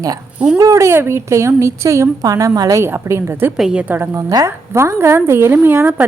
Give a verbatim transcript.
உங்களுடைய வீட்லையும் நிச்சயம் பணமழை அப்படின்றது பெய்ய தொடங்குங்க. வாங்க அந்த எளிமையான